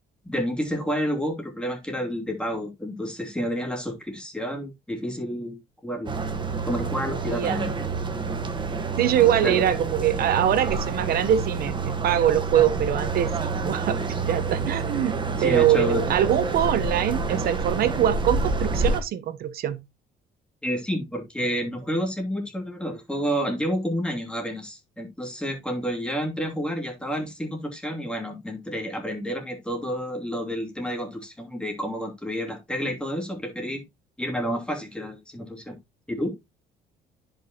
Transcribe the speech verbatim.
También quise jugar el WoW, pero el problema es que era el de pago. Entonces, si no tenías la suscripción, difícil jugarlo. Como que juegan los Sí, piratas. a ver, sí, yo igual Pero, era como que a- ahora que soy más grande sí me, me pago los juegos, pero antes sí jugaba pirata. sí, de Pero bueno, hecho, ¿algún juego online? O sea, el Fortnite jugás con construcción o sin construcción. eh, sí, porque no juego hace mucho, la verdad. Juego, llevo como un año apenas. Entonces, cuando ya entré a jugar, ya estaba sin construcción. Y bueno, entre aprenderme todo lo del tema de construcción, de cómo construir las teclas y todo eso, preferí irme a lo más fácil, que era sin construcción. ¿Y tú?